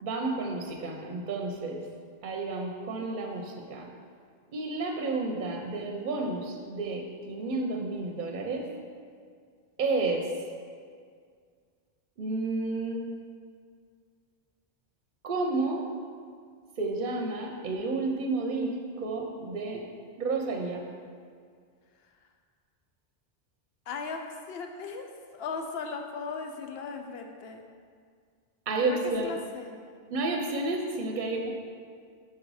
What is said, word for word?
Vamos con música, entonces, ahí vamos con la música. Y la pregunta del bonus de quinientos mil dólares es... Mmm, ¿cómo se llama el último disco de Rosalía? ¿Hay opciones o solo puedo decirlo de frente? Hay opciones. No hay opciones, sino que hay